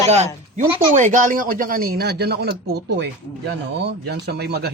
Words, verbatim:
Yung po eh, galing ako dyan kanina. Dyan ako nagputo eh. Dyan oh. Dyan sa may magahin.